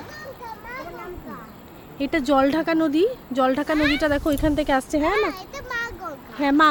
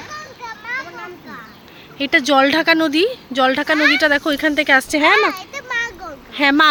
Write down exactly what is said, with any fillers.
এটা জলঢাকা নদী, জলঢাকা নদীটা দেখো এখান থেকে আসছে। হ্যাঁ না, হ্যাঁ মা